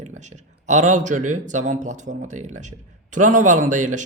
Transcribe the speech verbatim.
yerləşir. Aral gölü Cavan platformada yerləşir. Turan ovalığında yerləşən